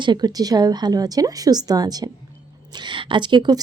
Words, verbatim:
আশা করছি সবাই ভালো আছেন, সুস্থ আছেন। আজকে খুব